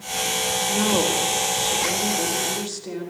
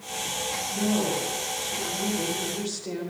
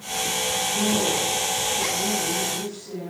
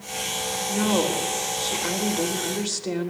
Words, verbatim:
No, I don't understand